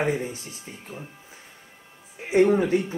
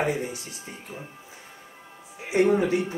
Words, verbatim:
aveva insistito. È uno dei